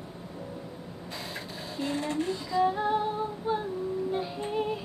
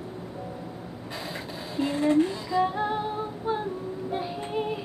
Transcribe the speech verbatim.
Ilan ikaw ang nahihiling